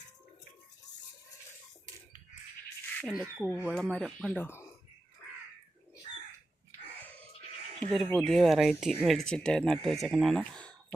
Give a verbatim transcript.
എൻ്റെ കൂവളമരം കണ്ടോ, ഇതൊരു പുതിയ വെറൈറ്റി മേടിച്ചിട്ട് നട്ടു വെച്ചേക്കണതാണ്.